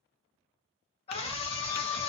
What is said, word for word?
(no speech)